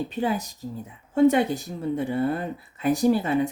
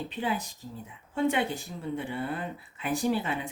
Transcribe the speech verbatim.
필요한 시기입니다. 혼자 계신 분들은 관심이 가는